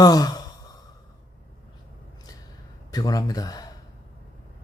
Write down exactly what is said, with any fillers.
아, 피곤합니다.